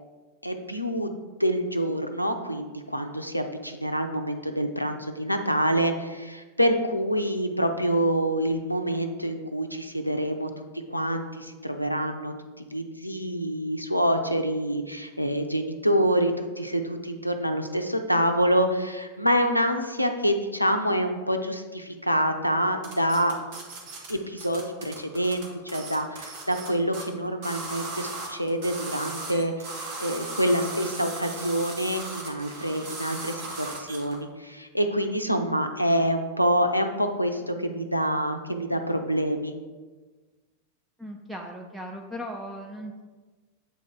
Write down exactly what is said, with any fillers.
È più del giorno, quindi quando si avvicinerà il momento del pranzo di Natale, per cui proprio il momento in cui ci siederemo tutti quanti, si troveranno tutti gli zii, i suoceri, ehm, i genitori, tutti seduti intorno allo stesso tavolo, ma è un'ansia che diciamo è un po' giustificata da episodi precedenti, cioè da da quello che normalmente succede durante, ehm, quella stessa occasione in altre in altre situazioni. E quindi insomma è un po' è un po' questo che mi dà che mi dà problemi. Mh, chiaro, chiaro, però non